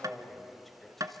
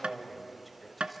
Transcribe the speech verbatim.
Oh, yeah, which great.